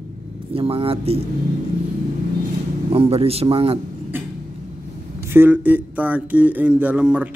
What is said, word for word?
Nyemangati, memberi semangat. Fil iktaki ing dalem